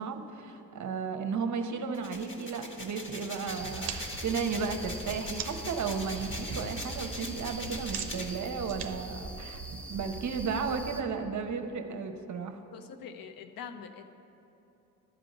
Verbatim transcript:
آه ان هم يشيلوا من عليكي، لا بيتي بقى تنامي بقى ترتاحي، حتى لو ما نمتيش ولا اي حاجه بس انت قاعده كده مستريحه ولا مالكيش دعوه كده، لا ده بيفرق قوي بصراحه. تقصدي الدعم